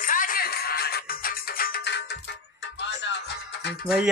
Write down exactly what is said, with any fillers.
भैया